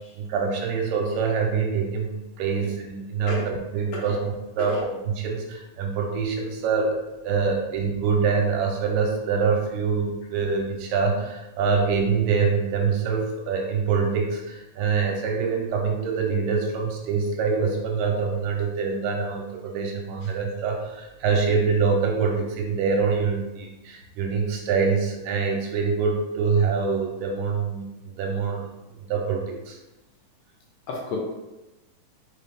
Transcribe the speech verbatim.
Corruption is also having a taking place in, in our country because the officials and politicians are uh, very good, and as well as there are few uh, which are uh, gaining their themselves uh, in politics. And exactly when coming to the leaders from states like West Bengal, Tamil Nadu, Telangana, Uttar Pradesh, and Maharashtra have shaped local politics in their own un- unique styles, and it's very good to have them on them on the politics. Of course.